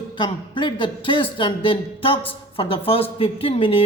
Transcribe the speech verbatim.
complete the test and then talks for the first fifteen minutes.